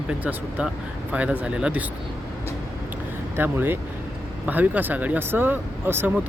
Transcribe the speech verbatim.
कंपन्यांचा सुद्धा फायदा झालेला दिसतो. त्यामुळे महाविकास आघाडी असं असमतोल